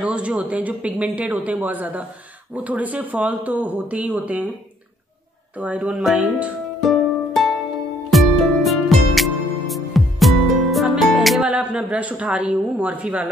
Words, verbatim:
Shadows जो होते हैं, जो पिगमेंटेड होते हैं बहुत ज़्यादा, वो थोड़े से फॉल तो होते ही होते हैं, तो आई डोंट माइंड। अब मैं पहले वाला अपना ब्रश उठा रही हूँ, मॉर्फी वाला।